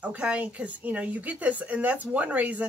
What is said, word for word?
okay? Because, you know, you get this, and that's one reason